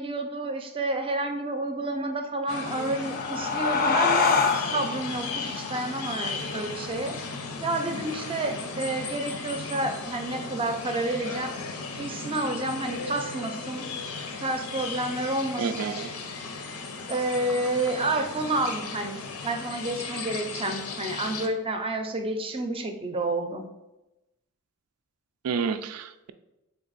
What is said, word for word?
giriyordu, işte herhangi bir uygulamada falan arayıp işliyordu. Ben de sabrım yoktu, hiç dayanamadım böyle şeye. Ya dedim işte e, gerekiyorsa hani ne kadar para vereceğim, iyisini alacağım, hani kasmasın, tarz problemler olmasın. Ee, iPhone aldım hani. iPhone'a geçme gerekçem. Hani Android'den iOS'a geçişim bu şekilde oldu. Hmm.